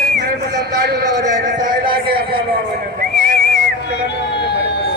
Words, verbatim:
मतलब ताड़ी हो जाएगा, ताड़ी लाके अपना